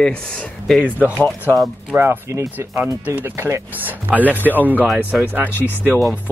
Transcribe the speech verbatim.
This is the hot tub. Ralph, you need to undo the clips. I left it on, guys, so it's actually still on full.